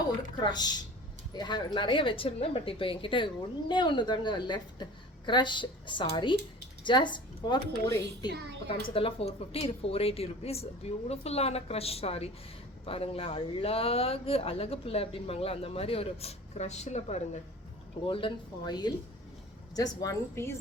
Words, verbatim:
ஒரு க்ரஷ் நிறைய வச்சுருந்தேன், பட் இப்போ என்கிட்ட ஒன்றே ஒன்று தாங்க left. Crush sorry just for four eighty. இப்போ காமிச்சதெல்லாம் ஃபோர் ஃபிஃப்டி, இது ஃபோர் எயிட்டி ருபீஸ். பியூட்டிஃபுல்லான க்ரஷ் சாரி பாருங்களேன், அழகு அழகு பிள்ளை அப்படின்பாங்களா அந்த மாதிரி ஒரு க்ரஷ்ஷில் பாருங்கள், golden foil, just one piece